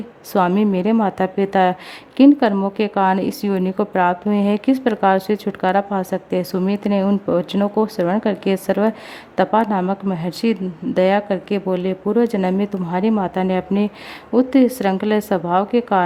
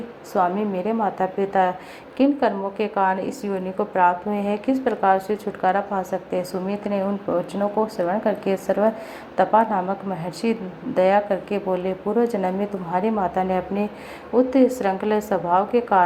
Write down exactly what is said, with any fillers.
स्वामी, मेरे माता पिता किन कर्मों के कारण इस योनि को प्राप्त हुए हैं, किस प्रकार से छुटकारा पा सकते हैं। सुमित ने उन वचनों को श्रवण करके सर्व तपा नामक महर्षि दया करके बोले, पूर्व जन्म में तुम्हारी माता ने अपने उत्त श्रृंखल स्वभाव के कारण